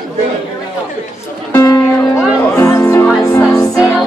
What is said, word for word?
Once was a sail